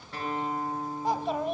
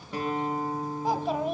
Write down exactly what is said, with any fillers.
Three.